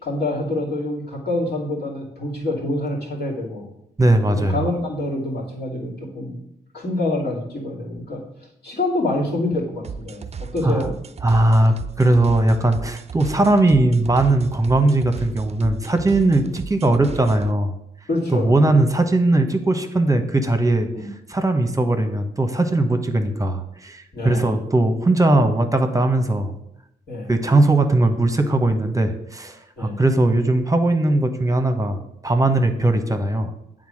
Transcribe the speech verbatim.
간다 하더라도 여기 가까운 산보다는 덩치가 좋은 산을 찾아야 되고. 네, 맞아요. 강을 간다 그래도 마찬가지로 조금 큰 강을 가서 찍어야 되니까 시간도 많이 소비될 것 같은데 어떠세요? 아, 아 그래서 약간 또 사람이 많은 관광지 같은 경우는 사진을 찍기가 어렵잖아요. 그렇죠. 또 원하는 사진을 찍고 싶은데 그 자리에 사람이 있어버리면 또 사진을 못 찍으니까. 네. 그래서 또 혼자 왔다 갔다 하면서 네. 그 장소 같은 걸 물색하고 있는데 네. 아, 그래서 요즘 하고 있는 것 중에 하나가 밤하늘의 별 있잖아요.